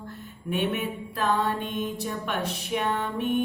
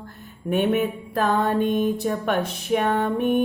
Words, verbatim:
निमित्तानि च पश्यामि